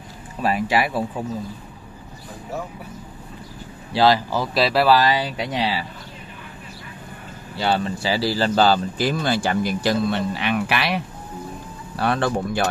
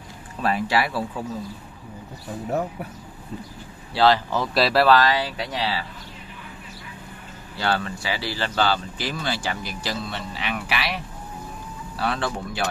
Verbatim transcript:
Các bạn trái còn khung luôn. Rồi ok, bye bye cả nhà. Giờ mình sẽ đi lên bờ mình kiếm chạm dừng chân mình ăn cái đó, đói bụng rồi.